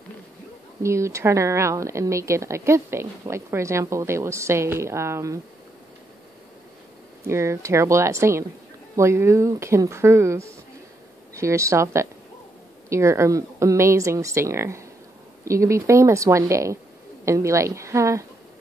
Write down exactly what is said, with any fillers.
you turn it around and make it a good thing. Like, for example, they will say, um, you're terrible at singing. Well, you can prove to yourself that you're an amazing singer. You can be famous one day and be like, huh,